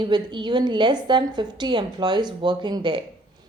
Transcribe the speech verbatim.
with even less than fifty employees working there.